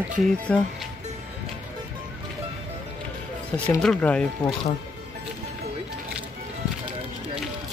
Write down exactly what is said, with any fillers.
Какие-то совсем другая эпоха.